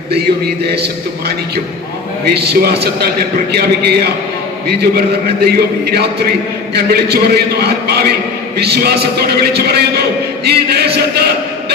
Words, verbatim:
ദൈവം ഈ ദേശത്ത് മാനിക്കും. വിശ്വാസത്താൽ ഞാൻ പ്രഖ്യാപിക്കുക, ബിജു ബ്രദറിനെ ദൈവം ഈ രാത്രി ഞാൻ വിളിച്ചു പറയുന്നു, ആത്മാവിൽ വിശ്വാസത്തോടെ വിളിച്ചു പറയുന്നു, ഈ ദേശത്ത്